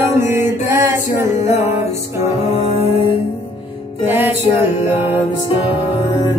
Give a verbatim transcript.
Tell me that your love is gone, that your love is gone.